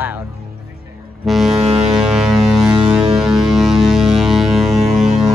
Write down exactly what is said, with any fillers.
Loud.